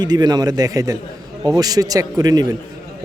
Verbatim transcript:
দিবেন আমারে দেখাই দেন, অবশ্যই চেক করে নেবেন।